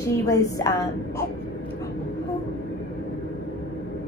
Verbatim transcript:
She was, um,